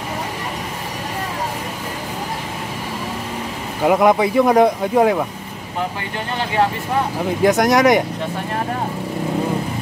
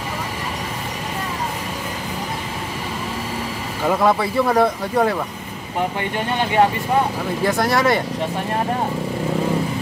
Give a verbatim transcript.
Kalau kelapa hijau nggak ada nggak jual ya, Bang? Kelapa hijaunya lagi habis, Pak. Biasanya ada ya? Biasanya ada.